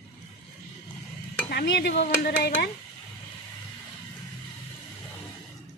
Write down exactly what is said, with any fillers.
নামিয়ে দেব বন্ধুরা এবার।